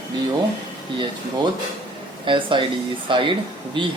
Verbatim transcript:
V O T H growth, S I D E side, V